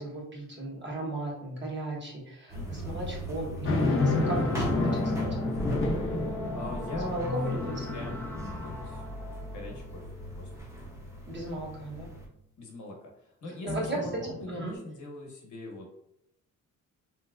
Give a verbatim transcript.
его пить, он ароматный, горячий, с молочком или с как вы любите, кстати? А, С я молоком или без? прям вот горячий кофе просто. Без молока, да? Без молока. Но Ну если вот с я, кстати молоком, то я мгм. обычно делаю себе вот